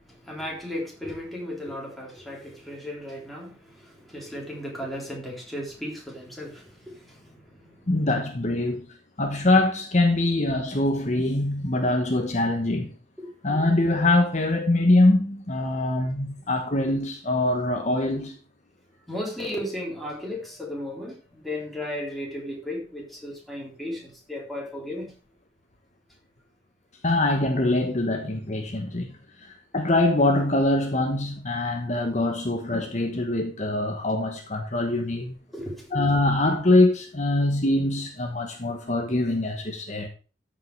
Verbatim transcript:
I'm actually experimenting with a lot of abstract expression right now, just letting the colors and textures speak for themselves. That's brave. Abstracts can be uh, so freeing but also challenging. Uh, do you have favorite medium? Um, acrylics or oils? Mostly using acrylics at the moment, then dry relatively quick, which suits my impatience. They are quite forgiving. Uh, I can relate to that impatience. I tried watercolors once and uh, got so frustrated with uh, how much control you need. Uh, acrylics uh, seems uh, much more forgiving, as you said.